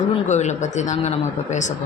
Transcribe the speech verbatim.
முருகன் கோவிலை பற்றி தாங்க நம்ம இப்போ பேச போகிறோம்.